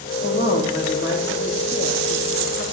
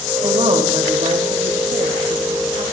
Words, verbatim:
Hello, everybody.